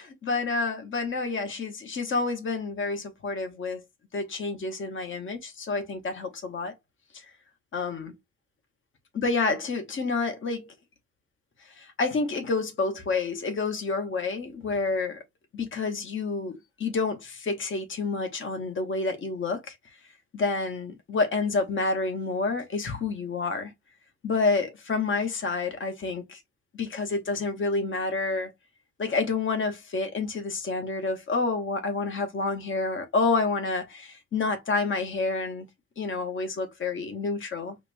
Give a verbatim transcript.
but uh but no, yeah, she's she's always been very supportive with the changes in my image, so I think that helps a lot. um but yeah, to to not like, I think it goes both ways. It goes your way, where because you you don't fixate too much on the way that you look, then what ends up mattering more is who you are. But from my side, I think because it doesn't really matter, like I don't want to fit into the standard of, oh, I want to have long hair, or oh, I want to not dye my hair and, you know, always look very neutral.